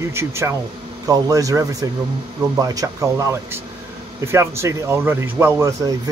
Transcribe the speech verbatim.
YouTube channel called Laser Everything, run, run by a chap called Alex. If you haven't seen it already, it's well worth a visit.